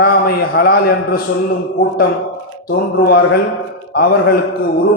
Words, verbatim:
ஹராமை ஹலால் என்று சொல்லும் கூட்டம் தோன்றுவார்கள். அவர்களுக்கு உரு